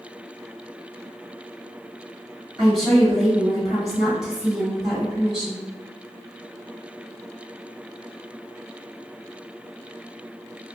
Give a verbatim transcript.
I am sure you believe me when I promise not to see him without your permission.